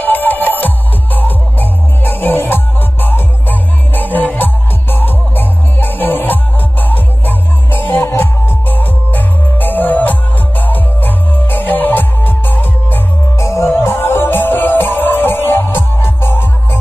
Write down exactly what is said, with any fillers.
(no speech)